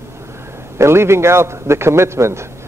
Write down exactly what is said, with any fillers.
and leaving out the commitment